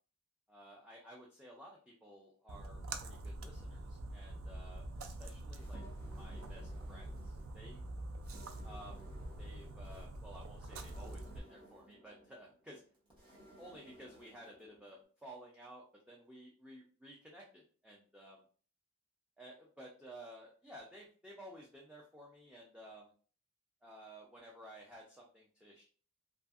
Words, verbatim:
Uh, I, I would say a lot of people are pretty good listeners, and uh, especially like my best friends. They, um, they've, uh, well, I won't say they've always been there for me, but because uh, only because we had a bit of a falling out, but then we re- reconnected, and um, uh, but uh, yeah, they've they've always been there for me, and um, uh, whenever I had something to sh-